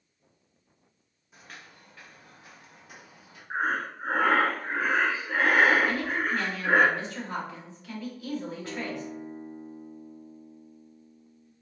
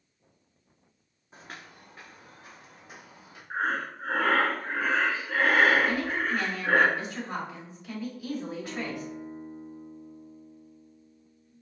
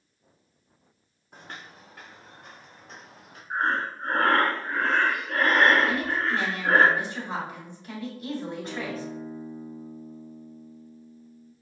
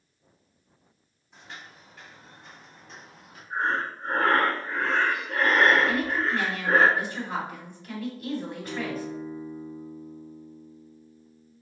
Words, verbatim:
Any companion like Mister Hopkins can be easily traced.